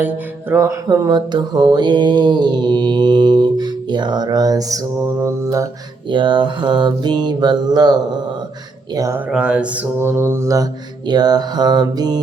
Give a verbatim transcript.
রহমত হয়ে ইয়া রাসূলুল্লাহ ইয়া হাবিবাল্লাহ ইয়া রাসূলুল্লাহ ইয়া হাবিব